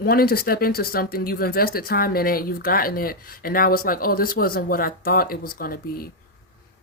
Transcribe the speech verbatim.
wanting to step into something, you've invested time in it, you've gotten it, and now it's like, oh, this wasn't what I thought it was going to be.